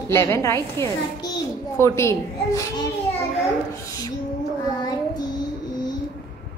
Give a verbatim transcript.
eleven right here. thirteen. fourteen.